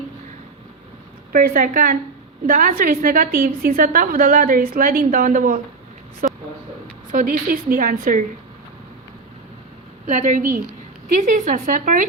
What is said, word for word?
per second. The answer is negative since the top of the ladder is sliding down the wall. So, so this is the answer. Letter B. This is a separate